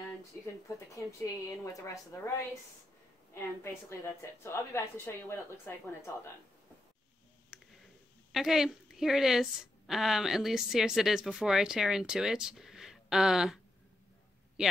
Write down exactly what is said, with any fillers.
And you can put the kimchi in with the rest of the rice, and basically that's it. So I'll be back to show you what it looks like when it's all done. Okay, here it is. Um, at least here as it is before I tear into it. Uh,